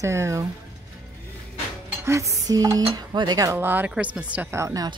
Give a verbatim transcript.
So let's see. Boy, they got a lot of Christmas stuff out now